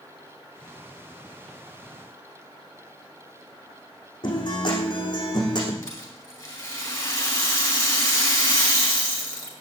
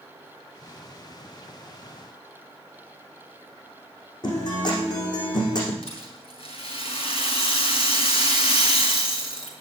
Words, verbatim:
(no speech)